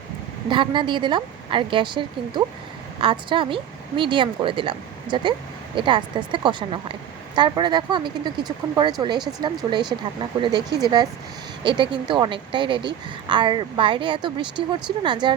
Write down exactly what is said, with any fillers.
ঢাকনা দিয়ে দিলাম আর গ্যাসের কিন্তু আঁচটা আমি মিডিয়াম করে দিলাম যাতে এটা আস্তে আস্তে কষানো হয়। তারপরে দেখো আমি কিন্তু কিছুক্ষণ পরে চলে এসেছিলাম, চলে এসে ঢাকনা খুলে দেখি যে ব্যাস এটা কিন্তু অনেকটাই রেডি। আর বাইরে এত বৃষ্টি হচ্ছিল না, যার